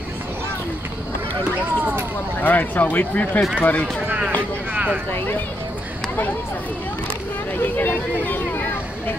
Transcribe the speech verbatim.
All right, so wait for your pitch, buddy.